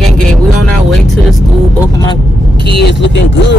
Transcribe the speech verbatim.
Gang gang, we on our way to the school. Both of my kids looking good.